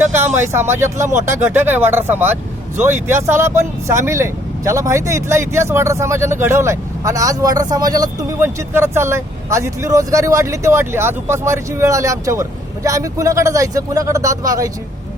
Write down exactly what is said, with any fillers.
काम आहे, समाजातला मोठा घटक आहे वडार समाज, जो इतिहासाला पण सामील आहे. ज्याला माहिती आहे इथला इतिहास वडार समाजानं घडवलाय आणि आज वडार समाजाला तुम्ही वंचित करत चाललाय. आज इथली रोजगारी वाढली ते वाढली, आज उपासमारीची वेळ आली आमच्यावर. म्हणजे आम्ही कुणाकडे जायचं, कुणाकडे दात मागायची?